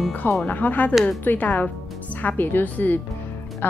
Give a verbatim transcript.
扣，然后它的最大的差别就是，